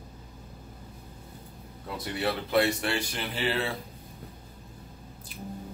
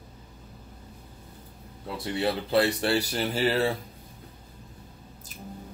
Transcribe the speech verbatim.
Go to the other PlayStation here.